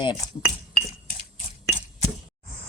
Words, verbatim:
ด